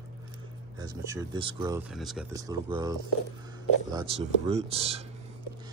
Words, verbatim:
has matured this growth, and it's got this little growth, lots of roots.